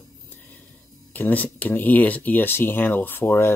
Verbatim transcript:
Can this can E S C handle four S?